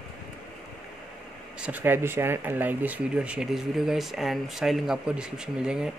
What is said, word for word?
Subscribe this channel and like this video and share this video guys, and सारे link आपको description मिल जाएंगे।